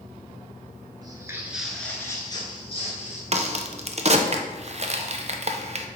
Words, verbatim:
(no speech)